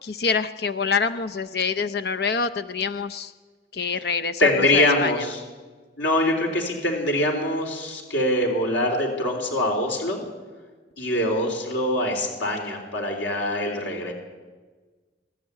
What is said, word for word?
quisieras que voláramos desde ahí, desde Noruega, o tendríamos que regresar a España? Tendríamos no, yo creo que sí tendríamos que volar de Tromsø a Oslo, y de Oslo a España para ya el regreso.